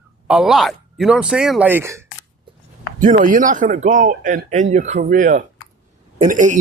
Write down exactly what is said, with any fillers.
a lot. You know what I'm saying? Like, you know, you're not going to go and end your career in A E W.